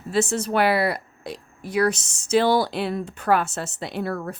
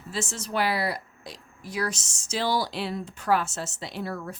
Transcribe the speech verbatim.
this is where you're still in the process, the inner